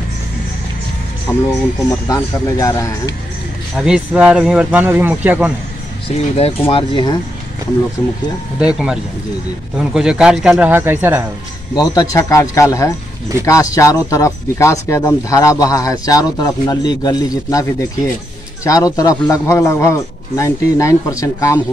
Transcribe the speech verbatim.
हम लोग उनको मतदान करने जा रहे हैं। अभी इस बार अभी वर्तमान में अभी मुखिया कौन है? श्री उदय कुमार जी हैं हम लोग के मुखिया। उदय कुमार जी जी जी। तो उनको जो कार्यकाल रहा कैसा रहा? बहुत अच्छा कार्यकाल है। विकास चारों तरफ, विकास के एकदम धारा बहा है। चारों तरफ नली गली जितना भी देखिए, चारों तरफ लगभग लगभग निन्यानवे परसेंट काम हो